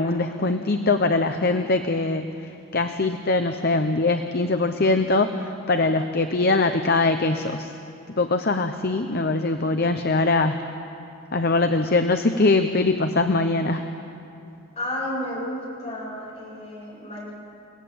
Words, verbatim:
un descuentito para la gente que, que asiste, no sé, un diez, quince por ciento para los que pidan la picada de quesos. Tipo cosas así me parece que podrían llegar a, a llamar la atención. No sé qué peli pasás mañana.